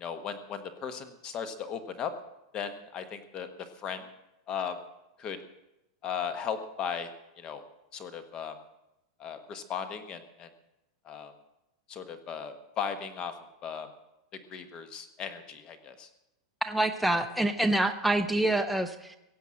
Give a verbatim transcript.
you know, when when the person starts to open up, then I think the the friend um, could uh, help by, you know, sort of um, uh, responding and and um, sort of uh, vibing off of uh, the griever's energy, I guess. I like that. And and that idea of